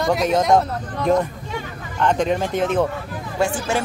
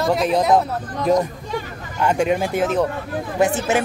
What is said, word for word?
Porque yo, yo anteriormente yo digo, pues sí, pero